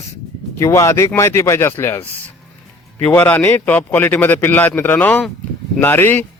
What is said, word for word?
किंवा अधिक माहिती पाहिजे असल्यास प्युअर आणि टॉप क्वालिटीमध्ये पिल्ला आहेत मित्रांनो, नारी